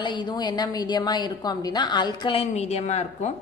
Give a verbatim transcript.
இதுவும் என்ன மீடியமாக இருக்கும் அப்படின்னா அல்கலைன் மீடியமாக இருக்கும்.